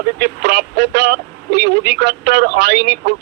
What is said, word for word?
যে প্রাপ্যতা, এই অধিকারটার আইনি